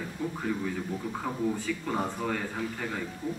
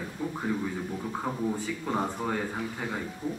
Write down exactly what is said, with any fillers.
그리고 이제 목욕하고 씻고 나서의 상태가 있고